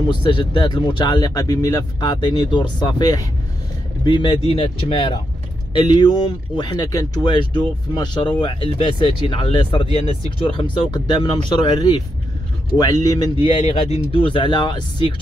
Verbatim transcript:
المستجدات المتعلقة بملف قاطني دور الصفيح بمدينة تمارة. اليوم وحنا كنتواجدوا في مشروع البساتين على اليسار ديالنا السيكتور خمسة، وقدامنا مشروع الريف، وعلى اليمين ديالي غادي ندوز على السيكتور